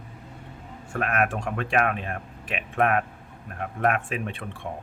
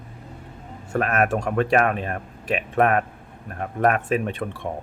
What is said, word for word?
สระอาตรงคำว่าเจ้าเนี่ยครับแกะพลาดนะครับลากเส้นมาชนขอบ